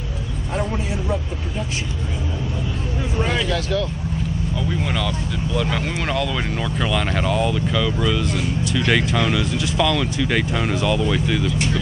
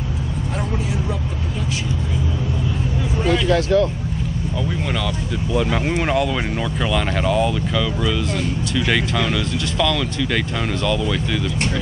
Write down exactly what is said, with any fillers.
I don't want to interrupt the production. Where'd you guys go? Oh, we went off, did Blood Mountain. We went all the way to North Carolina, had all the Cobras and two Daytonas, and just following two Daytonas all the way through the, the